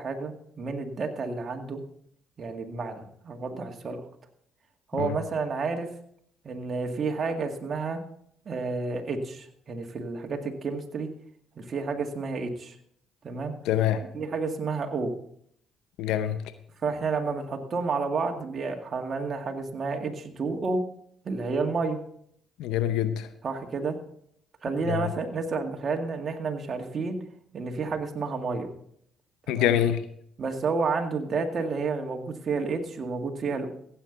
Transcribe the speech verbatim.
حاجة من الداتا اللي عنده. يعني بمعنى هوضح السؤال أكتر، هو مم. مثلا عارف إن في حاجة اسمها اتش، يعني في الحاجات الكيمستري في حاجة اسمها اتش، تمام، تمام. في حاجة اسمها او، جميل. فاحنا لما بنحطهم على بعض بيعملنا حاجة اسمها اتش اتنين او اللي هي المية، جميل جدا. صح كده؟ خلينا جميل. مثلا نسرح بخيالنا ان احنا مش عارفين ان في حاجة اسمها مية، تمام، جميل. بس هو عنده الداتا اللي هي موجود فيها الاتش وموجود فيها الاو.